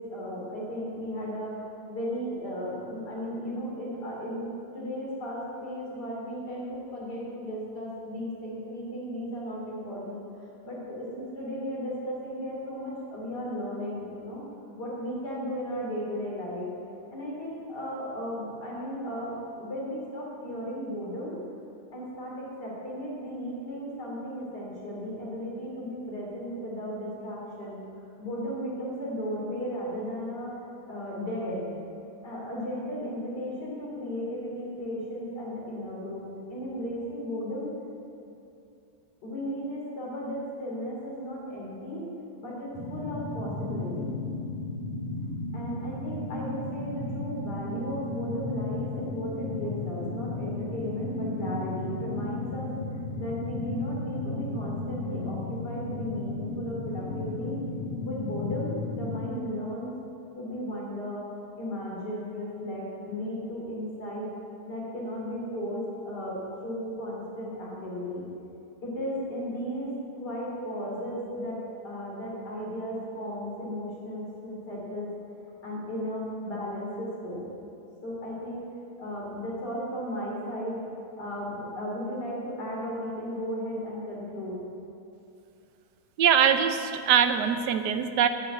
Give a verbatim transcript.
uh, I think we had a very, uh, I mean, you know, in uh, in today's fast-paced world, we tend to forget to discuss these things. We think these are not important, but uh, since today we are discussing, there's so much uh, we are learning. You know, what we can do in our day-to-day life, and I think, uh, uh, I mean, uh, when we stop fearing boredom and start accepting it, we reclaim something essential: the ability to be present without distraction. Boredom becomes a doorway rather than a uh, dead end, a, a gentle invitation to creativity, patience, and the inner growth. In embracing boredom, we rediscover that stillness is not empty, but it's full of possibility. And I think I would say the true value of boredom lies in what it gives us, not entertainment but clarity. It reminds us that we do not need to be constantly occupied to be meaningful or productivity. With boredom, the mind learns to be wonder, imagine, reflect, lead to insight that cannot be forced uh, through constant activity. It is in these quiet pauses that uh, that ideas forms, emotions settles, and inner balances too. So I think um, that's all from my side. Um, uh, would you like to add, or we can go ahead and conclude? Yeah, I'll just add one sentence that